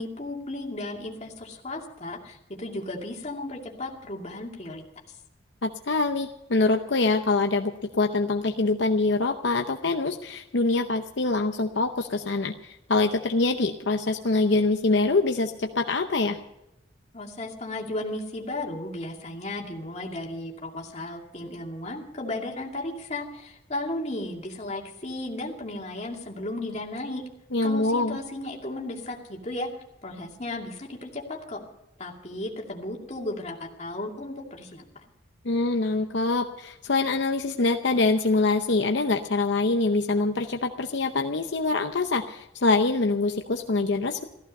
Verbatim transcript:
publik dan investor swasta itu juga bisa mempercepat perubahan prioritas. Tepat sekali. Menurutku ya, kalau ada bukti kuat tentang kehidupan di Eropa atau Venus, dunia pasti langsung fokus ke sana. Kalau itu terjadi, proses pengajuan misi baru bisa secepat apa ya? Proses pengajuan misi baru biasanya dimulai dari proposal tim ilmuwan ke Badan Antariksa, lalu nih diseleksi dan penilaian sebelum didanai. Kalau Nyambung. situasinya itu mendesak gitu ya, prosesnya bisa dipercepat kok, tapi tetap butuh beberapa tahun untuk persiapan. Hmm, nangkep. Selain analisis data dan simulasi, ada nggak cara lain yang bisa mempercepat persiapan misi luar angkasa selain menunggu siklus pengajuan resmi?